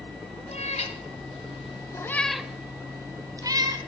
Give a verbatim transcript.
(no speech)